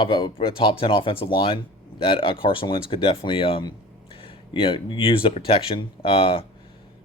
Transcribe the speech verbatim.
a top ten offensive line, that uh, Carson Wentz could definitely, um, you know, use the protection. Uh,